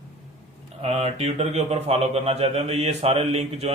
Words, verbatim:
Twitter के ऊपर follow करना चाहते हैं तो ये सारे लिंक जो